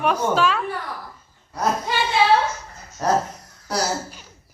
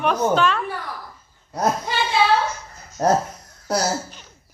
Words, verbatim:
অবস্থা